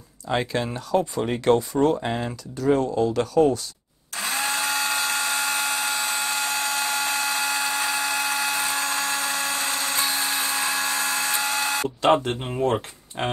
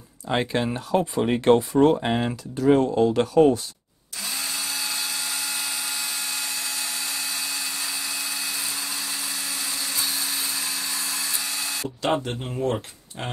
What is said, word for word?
I can hopefully go through and drill all the holes. That didn't work. Uh,